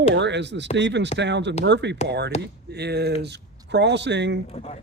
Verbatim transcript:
As the Stevens, Townsend, Murphy party is crossing